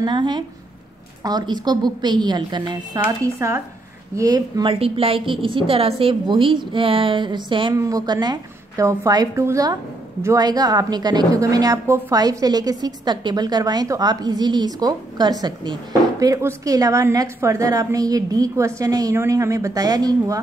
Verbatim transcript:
करना है और इसको बुक पे ही हल करना है। साथ ही साथ ये मल्टीप्लाई की इसी तरह से वही सेम वो करना है। तो फाइव टू ज़ा जो आएगा आपने करना है, क्योंकि मैंने आपको फाइव से लेके सिक्स तक टेबल करवाएं तो आप इजीली इसको कर सकते हैं। फिर उसके अलावा नेक्स्ट फर्दर आपने ये डी क्वेश्चन है, इन्होंने हमें बताया नहीं हुआ